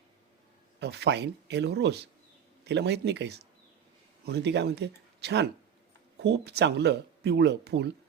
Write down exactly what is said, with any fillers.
अ fine yellow रोज. तिला माहीत नाही काहीच, म्हणून ती काय म्हणते, छान, खूप चांगलं पिवळं फूल